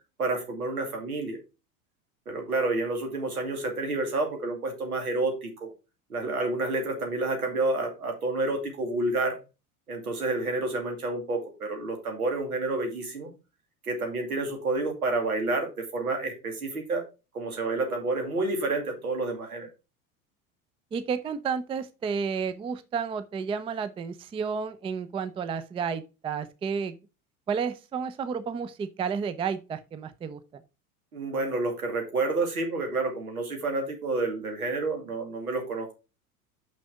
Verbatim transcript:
para formar una familia. Pero claro, ya en los últimos años se ha tergiversado porque lo han puesto más erótico. Las, algunas letras también las ha cambiado a, a tono erótico vulgar. Entonces el género se ha manchado un poco. Pero los tambores es un género bellísimo que también tiene sus códigos para bailar de forma específica, como se baila tambor. Es muy diferente a todos los demás géneros. ¿Y qué cantantes te gustan o te llaman la atención en cuanto a las gaitas? ¿Qué, cuáles son esos grupos musicales de gaitas que más te gustan? Bueno, los que recuerdo sí, porque claro, como no soy fanático del, del género, no, no me los conozco.